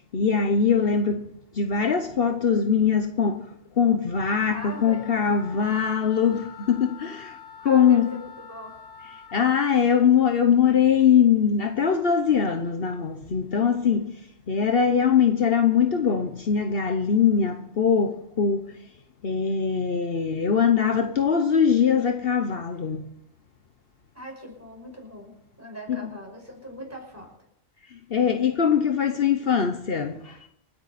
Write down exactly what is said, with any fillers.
E aí eu lembro de várias fotos minhas com, com vaca, com cavalo, Ah, deve com. ser muito bom. Ah, eu, mo- eu morei até os doze anos na roça. Então, assim, era realmente era muito bom. Tinha galinha, porco. É, eu andava todos os dias a cavalo. Ai, que bom, muito bom. Andar a cavalo, eu sinto muita falta. É, e como que foi sua infância?